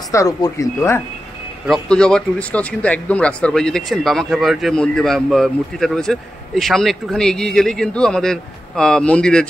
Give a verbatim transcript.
রাস্তার ওপর কিন্তু, হ্যাঁ, রক্তজবা ট্যুরিস্ট লজ কিন্তু একদম রাস্তার উপর। যে দেখছেন বামাখ্যাপার যে মন্দির মূর্তিটা রয়েছে, এই সামনে একটুখানি এগিয়ে গেলেই কিন্তু আমাদের মন্দিরের